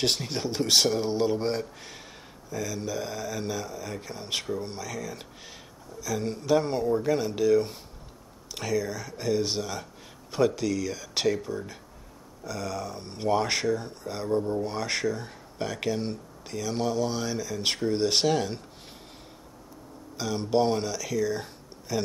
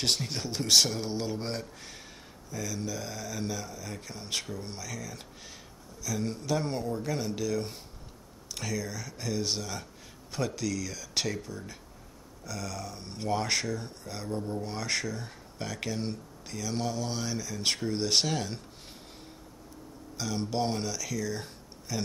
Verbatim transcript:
Just need to loosen it a little bit, and uh, and now I can unscrew with my hand. And then what we're gonna do here is uh, put the uh, tapered um, washer, uh, rubber washer, back in the inlet line and screw this in. I'm blowing it here